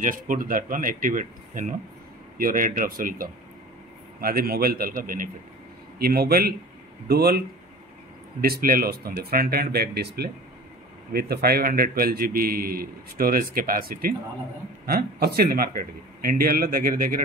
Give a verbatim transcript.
Just put that one, activate, you know, your airdrops will come. అది mobile తలక benefit. ఈ mobile dual డిస్ప్లేలో వస్తుంది, front and back display with five hundred twelve GB storage capacity వచ్చింది మార్కెట్కి. ఇండియాలో దగ్గర దగ్గర